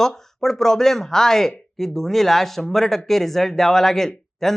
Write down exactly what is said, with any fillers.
पण प्रॉब्लेम हा आहे की धोनीला शंभर टक्के रिझल्ट द्यावा लागेल.